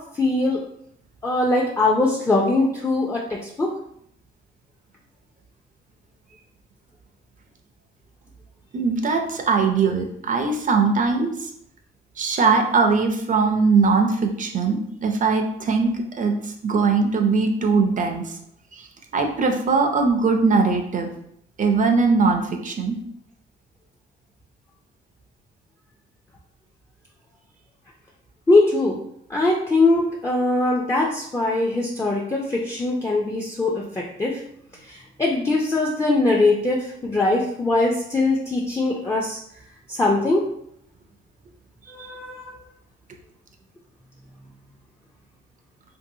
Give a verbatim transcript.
feel uh, like I was slogging through a textbook. That's ideal. I sometimes shy away from non-fiction if I think it's going to be too dense. I prefer a good narrative, even in non-fiction. Me too. I think uh, that's why historical fiction can be so effective. It gives us the narrative drive while still teaching us something.